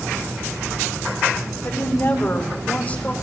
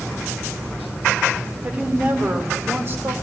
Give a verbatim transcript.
I did never once thought